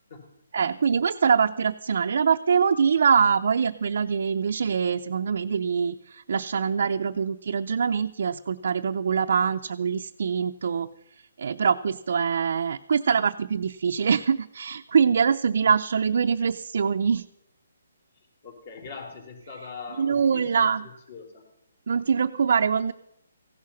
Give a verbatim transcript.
Eh, quindi questa è la parte razionale. La parte emotiva poi è quella che invece secondo me devi lasciare andare proprio tutti i ragionamenti e ascoltare proprio con la pancia, con l'istinto. Eh, però questo è, questa è la parte più difficile. Quindi adesso ti lascio le tue riflessioni. Ok, grazie, sei Di stata utilissima nulla, e preziosa. non ti preoccupare quando